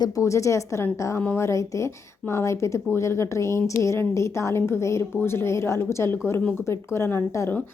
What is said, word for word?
పూజ చేస్తారంట అమ్మవారు అయితే. మా వైపు అయితే పూజలు గట్రా ఏం చేయరండి, తాలింపు వేరు, పూజలు వేరు, అలుగు చల్లుకోరు, ముగ్గు పెట్టుకోరు అని అంటారు.